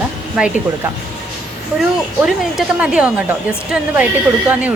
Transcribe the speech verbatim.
വഴറ്റി കൊടുക്കാം. ഒരു ഒരു മിനിറ്റൊക്കെ മതിയാവും കേട്ടോ. ജസ്റ്റ് ഒന്ന് വഴറ്റി കൊടുക്കാന്നേ